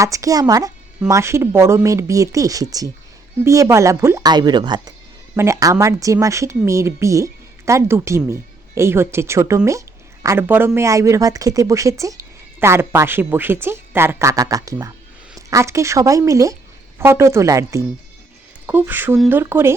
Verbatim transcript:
আজকে আমার মাসির বড় মেয়ের বিয়েতে এসেছি। বিয়ে বলা ভুল, আইবুড়ো ভাত। মানে আমার যে মাসির মেয়ের বিয়ে তার দুটি মেয়ে, এই হচ্ছে ছোট মেয়ে আর বড় মেয়ে আইবুড়ো ভাত খেতে বসেছে। তার পাশে বসেছে তার কাকা কাকিমা। আজকে সবাই মিলে ফটো তোলার দিন। খুব সুন্দর করে